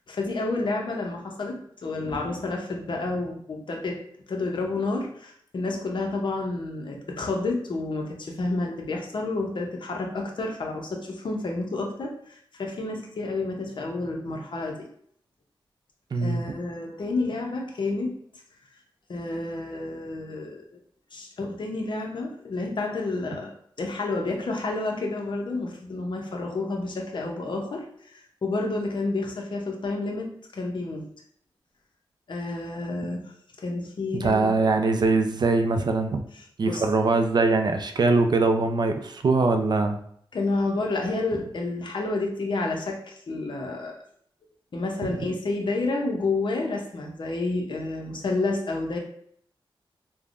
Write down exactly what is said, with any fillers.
فدي أول لعبة لمّا حصلت والعروسة لفِّت بقى و وابتدت ابتدوا يضربوا نار، الناس كلّها طبعًا ات اتخضِّت وما كانتش فاهمة اللي بيحصل وابتدت تتحرّك أكتر، فالعروسة تشوفهم فيموتوا أكتر، ففي ناس كتير أوي ماتت في أول المرحلة دي. إمم. آآ تاني لعبة كانت آآ ش أو تاني لعبة اللي هي بتاعة ال الحلوى، بياكلوا حلوى كده برضه المفروض إن هم يفرّغوها بشكل أو بآخر، وبرضه اللي كان بيخسر فيها في الtime limit كان بيموت. آآ كان في ده لعبة يعني زي إزاي مثلًا؟ بُص يفرّغوها إزاي يعني أشكال وكده وهُم يقصّوها والّا؟ كانوا عبارة لأ هي ال الحلوى دي بتيجي على شكل مثلًا إيه say دايرة وجواه رسمة زي آآ مثلث أو داي